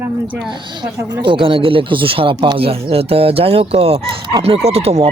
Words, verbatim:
ওখানে গেলে কিছু সারা পাওয়া যায়। তা যাই হোক, আপনি কততম?